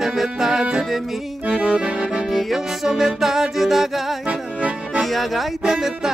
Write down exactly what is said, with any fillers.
é metade de mim, e eu sou metade da gaita, e a gaita é metade